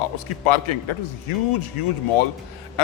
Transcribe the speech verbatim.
उसकी parking, that was huge huge mall.